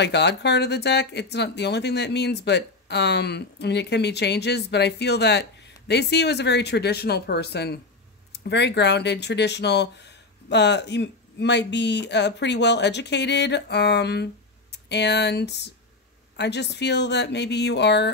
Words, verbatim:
my God card of the deck. It's not the only thing that means, but um, I mean, it can be changes, but I feel that they see you as a very traditional person, very grounded, traditional. Uh, you might be uh, pretty well educated, um, and I just feel that maybe you are